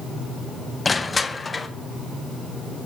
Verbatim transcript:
(no speech)